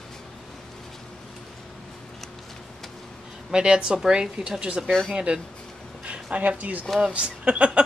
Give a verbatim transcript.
My dad's so brave, he touches it barehanded. I have to use gloves.